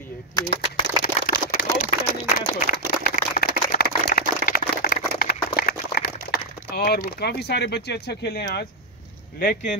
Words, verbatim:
Outstanding effort. और काफी सारे बच्चे अच्छा खेले हैं आज, लेकिन